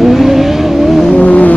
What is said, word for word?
(no speech)